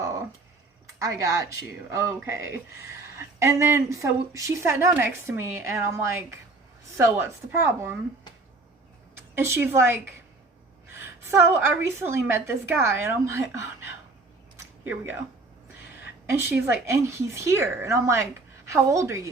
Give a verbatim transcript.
Oh, I got you. Okay. And then, so she sat down next to me, and I'm like, so what's the problem? And she's like, so I recently met this guy. And I'm like, oh no, here we go. And she's like, and he's here. And I'm like, how old are you?